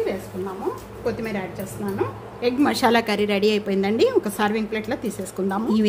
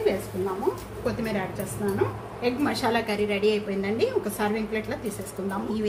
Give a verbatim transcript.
వేసుకుందాము. కొత్తిమీర యాడ్ చేస్తున్నాను. ఎగ్ మసాలా కర్రీ రెడీ అయిపోయిందండి. ఒక సర్వింగ్ ప్లేట్లో తీసేసుకుందాము.